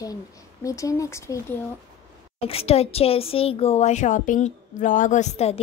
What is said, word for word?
చేయండి. Meet you next video. Next వచ్చేసి Goa shopping vlog వస్తుంది.